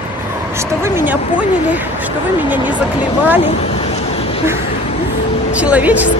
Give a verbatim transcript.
что вы меня поняли, что вы меня не заклевали. Человеческое